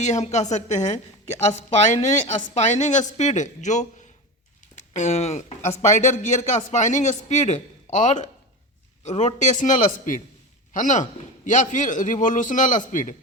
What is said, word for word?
ये हम कह सकते हैं कि स्पाइनिंग स्पाइनिंग स्पीड, जो स्पाइडर गियर का स्पाइनिंग स्पीड और रोटेशनल स्पीड है ना, या फिर रिवोल्यूशनल स्पीड,